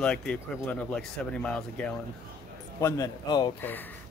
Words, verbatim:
Like the equivalent of like seventy miles a gallon. One minute. Oh, okay.